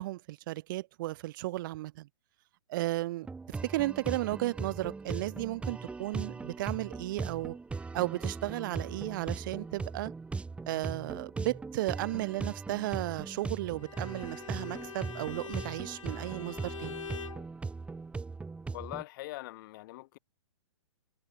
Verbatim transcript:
هم في الشركات وفي الشغل عامةً. آمم، تفتكر أنت كده من وجهة نظرك الناس دي ممكن تكون بتعمل إيه أو أو بتشتغل على إيه علشان تبقى آآ، بتأمِّن لنفسها شغل وبتأمِّن لنفسها مكسب أو لقمة عيش من أي مصدر تاني؟ والله الحقيقة أنا م يعني ممكن